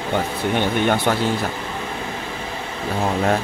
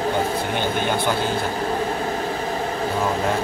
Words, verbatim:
我首先也是一样刷新一下，然后来